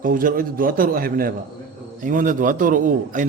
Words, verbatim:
ꯀꯧꯖꯔꯛꯑꯣꯏꯗ ꯗꯨꯋꯥ ꯇꯧꯔꯛꯑꯣ ꯍꯥꯏꯕꯅꯦꯕ ꯑꯩꯉꯣꯟꯗ ꯗꯨꯋꯥ ꯇꯧꯔꯛꯎ